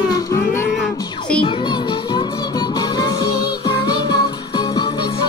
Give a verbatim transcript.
See?